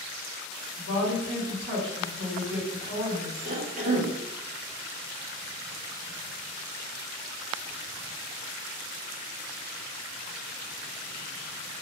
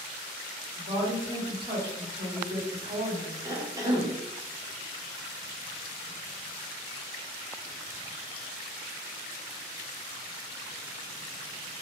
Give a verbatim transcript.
Body tends to touch when we get the forehead.